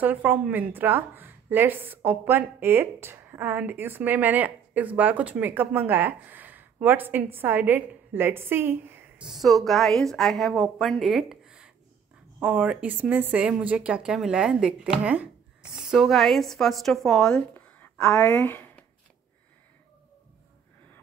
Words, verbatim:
From Myntra, let's open it. And इसमें मैंने इस बार कुछ मेकअप मंगाया, what's inside it, let's see. So guys I have opened it और इसमें से मुझे क्या क्या मिला है देखते हैं। So guys first of all I